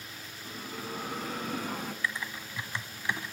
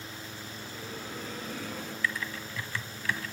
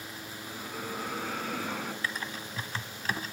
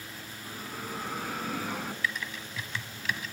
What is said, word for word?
(no speech)